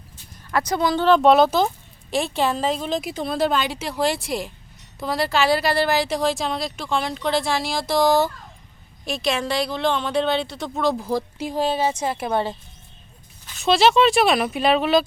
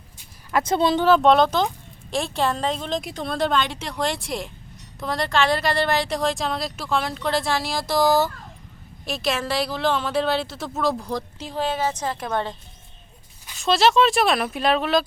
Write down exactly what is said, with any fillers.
আচ্ছা বন্ধুরা বলো তো, এই ক্যান্দাইগুলো কি তোমাদের বাড়িতে হয়েছে? তোমাদের কাদের কাদের বাড়িতে হয়েছে আমাকে একটু কমেন্ট করে জানিও তো। এই ক্যান্দাইগুলো আমাদের বাড়িতে তো পুরো ভর্তি হয়ে গেছে একেবারে। সোজা করছো কেন পিলারগুলো?